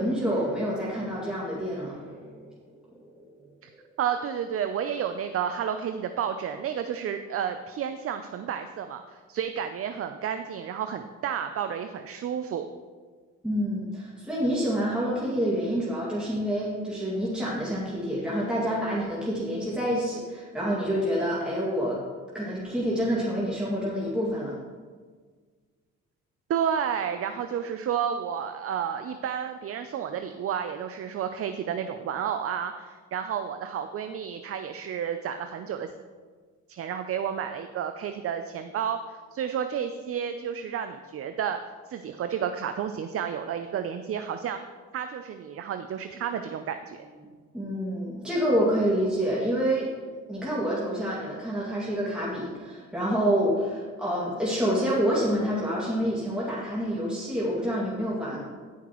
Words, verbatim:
很久没有再看到这样的店了。呃，对对对，我也有那个 Hello Kitty 的抱枕，那个就是呃偏向纯白色嘛，所以感觉也很干净，然后很大，抱着也很舒服。嗯，所以你喜欢 Hello Kitty 的原因，主要就是因为就是你长得像 Kitty，然后大家把你和 Kitty 联系在一起，然后你就觉得，哎，我可能 Kitty 真的成为你生活中的一部分了。对，然后就是说我呃，一般别人送我的礼物啊，也都是说 Kitty 的那种玩偶啊，然后我的好闺蜜她也是攒了很久的钱，然后给我买了一个 Kitty 的钱包，所以说这些就是让你觉得自己和这个卡通形象有了一个连接，好像他就是你，然后你就是他的这种感觉。嗯，这个我可以理解，因为你看我的头像，你能看到它是一个卡比，然后呃，首先我喜欢它，主要是因为以前我打它那个游戏，我不知道你有没有玩，